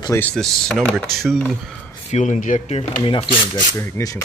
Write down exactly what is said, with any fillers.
Place this number two fuel injector, I mean not fuel injector, ignition